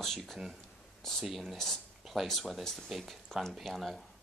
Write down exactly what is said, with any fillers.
You can see in this place where there's the big grand piano